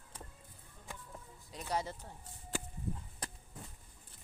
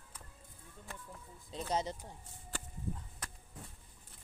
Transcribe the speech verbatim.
Delikado to.